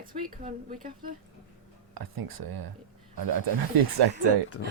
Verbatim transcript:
Next week or week after? I think so, yeah. I don't know the exact date.